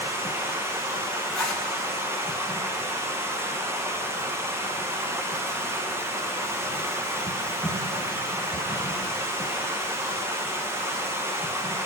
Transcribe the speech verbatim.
(no speech)